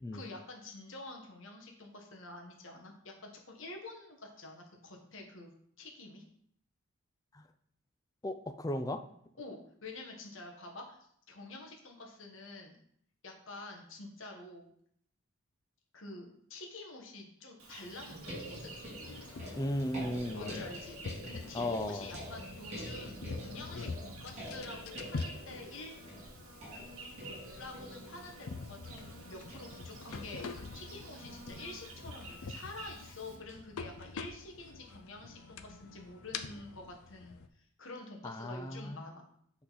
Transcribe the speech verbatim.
그 음. 약간 진정한 경양식 돈까스는 아니지 않아? 약간 조금 일본 같지 않아? 그 겉에 그 튀김이? 어, 어, 그런가? 오, 왜냐면 진짜 봐봐. 경양식 돈까스는 약간 진짜로 그 튀김옷이 좀 달라붙어 있거든? 음, 음, 뭔지 알지? 근데 튀김옷이 어, 약간 요즘 경양식 돈까스라고 파는 데 일라고는 파는 데보다 좀 몇 프로 부족한 게 그 튀김옷이 진짜 일식처럼 이렇게 살아있어. 그래서 그게 약간 일식인지 경양식 돈까스인지 모르는 것 같은 그런 돈까스가 요즘 아, 많아.